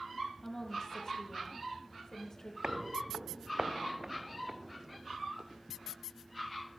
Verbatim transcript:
I'm only sixty-one, so mistake.